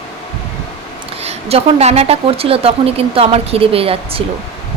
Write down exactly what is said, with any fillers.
যখন রান্নাটা করছিল তখনই কিন্তু আমার খিদে পেয়ে যাচ্ছিলো।